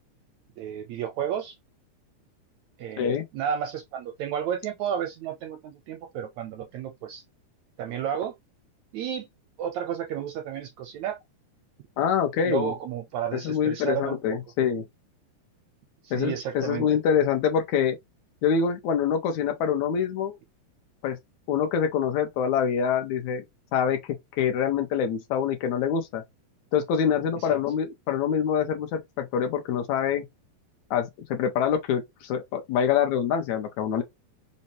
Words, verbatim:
de videojuegos. Eh, sí. Nada más es cuando tengo algo de tiempo, a veces no tengo tanto tiempo, pero cuando lo tengo, pues también lo hago. Y otra cosa que me gusta también es cocinar. Ah, ok. Luego, como para Eso es muy desestresarme un interesante, poco. sí. Sí, Eso es, eso es muy exactamente. interesante porque yo digo que cuando uno cocina para uno mismo, pues uno que se conoce de toda la vida dice, sabe que, que realmente le gusta a uno y que no le gusta. Entonces cocinarse uno para uno, Exacto. mi- para uno mismo debe ser muy satisfactorio porque uno sabe, haz- se prepara lo que, se- valga la redundancia, lo que a uno le